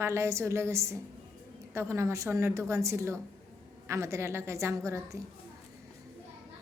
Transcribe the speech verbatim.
পালায়ে চলে গেছে। তখন আমার স্বর্ণের দোকান ছিল আমাদের এলাকায় জামগড়াতে।